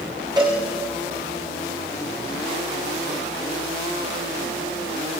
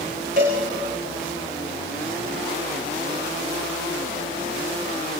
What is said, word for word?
(no speech)